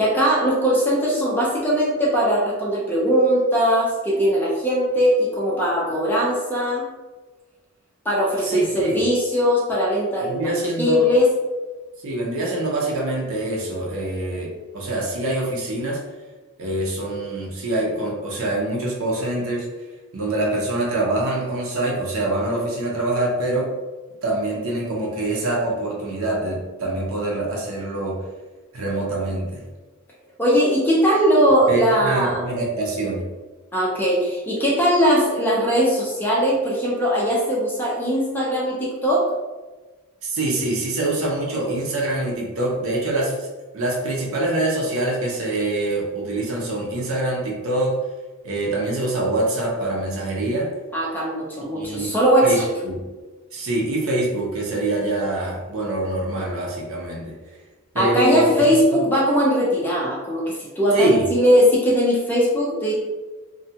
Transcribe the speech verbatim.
Acá los call centers son básicamente para responder preguntas que tiene la gente y como para cobranza, para ofrecer sí, servicios, sí. para ventas intangibles. Sí, vendría siendo básicamente eso. Eh, o sea, sí hay oficinas, eh, son, sí hay, o sea, hay muchos call centers donde las personas trabajan on-site, o sea, van a la oficina a trabajar, pero también tienen como que esa oportunidad de también poder hacerlo remotamente. Oye, ¿y qué tal lo, la... Ah, ok. ¿Y qué tal las, las redes sociales? Por ejemplo, ¿allá se usa Instagram y TikTok? Sí, sí, sí se usa mucho Instagram y TikTok. De hecho, las, las principales redes sociales que se utilizan son Instagram, TikTok, eh, también se usa WhatsApp para mensajería. Acá mucho, mucho. Solo WhatsApp. Facebook. Sí, y Facebook, que sería ya, bueno, lo normal, básicamente. Acá ya Facebook va como en retirada, como que si tú acá sí. en Chile decís que tenés Facebook, te